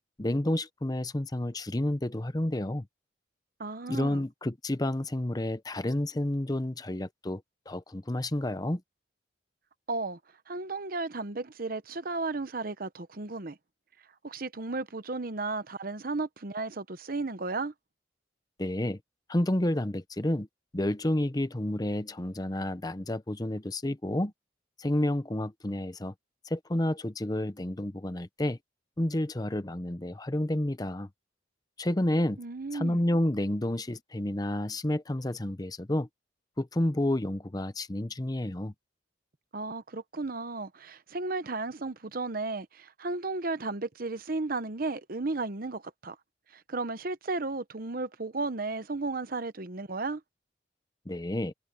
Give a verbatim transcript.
냉동식품의 손상을 줄이는 데도 활용돼요. 아, 이런 극지방 생물의 다른 생존 전략도 더 궁금하신가요? 어, 항동결 단백질의 추가 활용 사례가 더 궁금해. 혹시 동물 보존이나 다른 산업 분야에서도 쓰이는 거야? 네, 항동결 단백질은 멸종위기 동물의 정자나 난자 보존에도 쓰이고 생명공학 분야에서 세포나 조직을 냉동 보관할 때 품질 저하를 막는 데 활용됩니다. 최근엔 음, 산업용 냉동 시스템이나 심해 탐사 장비에서도 부품 보호 연구가 진행 중이에요. 아, 그렇구나. 생물 다양성 보존에 항동결 단백질이 쓰인다는 게 의미가 있는 것 같아. 그러면 실제로 동물 복원에 성공한 사례도 있는 거야? 네.